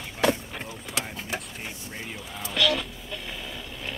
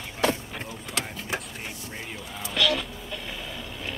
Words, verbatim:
five oh five Mixtape Radio Hour.